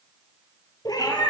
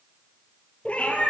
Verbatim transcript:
(no speech)